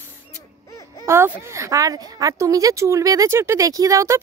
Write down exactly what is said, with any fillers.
আর আর তুমি যে চুল বেঁধেছো একটু দেখিয়ে দাও তো